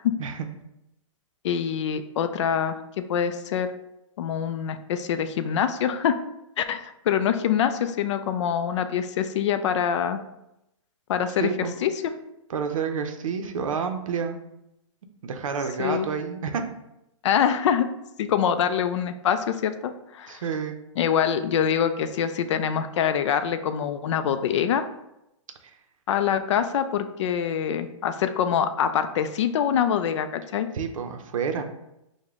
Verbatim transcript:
Y otra que puede ser como una especie de gimnasio, pero no gimnasio, sino como una piececilla para, para hacer Sí, po, ejercicio. para hacer ejercicio, amplia, dejar al gato Sí. ahí. Ah, sí, como darle un espacio, ¿cierto? Sí, Igual yo digo que sí o sí tenemos que agregarle como una bodega a la casa porque hacer como apartecito una bodega, ¿cachai? sí, pues afuera.